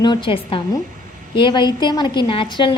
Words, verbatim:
Note చేస్తాము. ఏవైతే మనకి న్యాచురల్